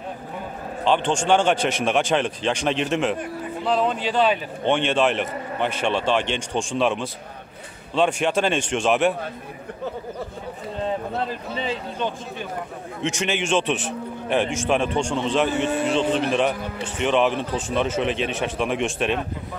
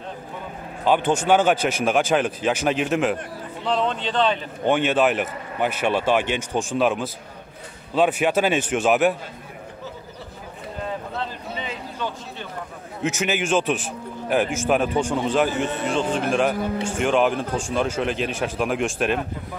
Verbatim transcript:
Abi tosunların kaç yaşında? Kaç aylık? Yaşına girdi mi? Bunlar on yedi aylık. on yedi aylık. Maşallah daha genç tosunlarımız. Bunların fiyatına ne istiyoruz abi? Bunlar üçüne yüz otuz diyor. Üçüne yüz otuz. Evet üç tane tosunumuza yüz otuz bin lira istiyor. Abinin tosunları şöyle geniş açıdan da göstereyim.